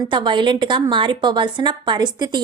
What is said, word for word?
అంత వైలెంట్గా మారిపోవాల్సిన పరిస్థితి